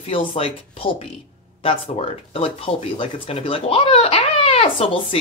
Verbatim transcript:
feels like pulpy. That's the word. Like pulpy, like it's gonna be like, water, ah! So we'll see.